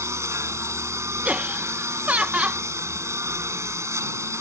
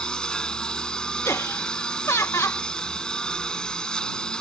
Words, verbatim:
(no speech)